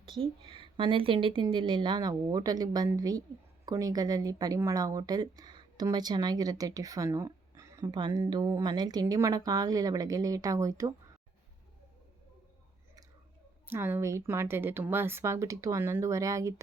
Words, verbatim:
ಅಕ್ಕಿ ಮನೇಲಿ ತಿಂಡಿ ತಿಂದಿರಲಿಲ್ಲ. ನಾವು ಹೋಟೆಲಿಗೆ ಬಂದ್ವಿ, ಕುಣಿಗಲಲ್ಲಿ ಪರಿಮಳ ಹೋಟೆಲ್. ತುಂಬ ಚೆನ್ನಾಗಿರುತ್ತೆ ಟಿಫನ್ನು. ಬಂದು ಮನೇಲಿ ತಿಂಡಿ ಮಾಡೋಕ್ಕಾಗಲಿಲ್ಲ, ಬೆಳಗ್ಗೆ ಲೇಟಾಗೋಯಿತು. ನಾನು ವೆಯ್ಟ್ ಮಾಡ್ತಾಯಿದ್ದೆ, ತುಂಬ ಹಸಿವಾಗ್ಬಿಟ್ಟಿತ್ತು. ಹನ್ನೊಂದುವರೆ ಆಗಿತ್ತು.